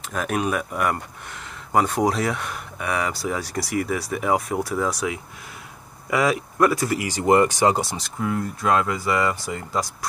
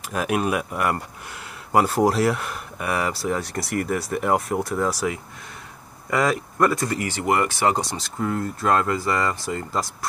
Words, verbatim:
uh, inlet um, manifold here. Uh, so as you can see, there's the air filter there, so uh, relatively easy work. So I've got some screwdrivers there, so that's